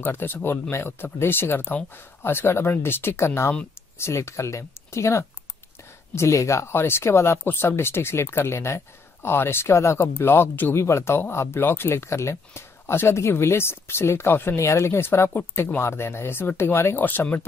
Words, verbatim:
करते हैं। सपोज मैं उत्तर प्रदेश से करता हूँ और इसके बाद अपने डिस्ट्रिक्ट का नाम सिलेक्ट कर लें, ठीक है ना, जिलेगा। और इसके बाद आपको सब डिस्ट्रिक्ट सिलेक्ट कर लेना है और इसके बाद आपका ब्लॉक जो भी पड़ता हो आप ब्लॉक सिलेक्ट कर लें। और उसके बाद देखिए विलेज सिलेक्ट का ऑप्शन नहीं आ रहा है, लेकिन इस पर आपको टिक मार देना है। जैसे टिक मारेंगे और सबमिट